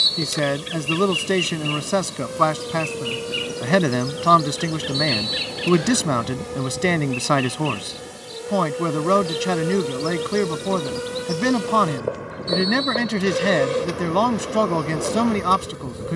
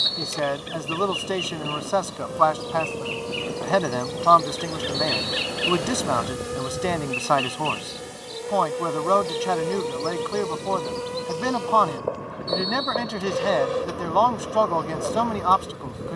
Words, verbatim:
he said, as the little station in Reseska flashed past them. Ahead of them, Tom distinguished a man who had dismounted and was standing beside his horse. The point where the road to Chattanooga lay clear before them had been upon him. It had never entered his head that their long struggle against so many obstacles could